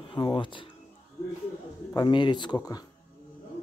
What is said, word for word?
Вот. Померить сколько.